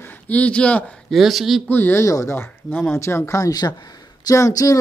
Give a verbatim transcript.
衣架也是衣柜也有的。那么这样看一下，这样进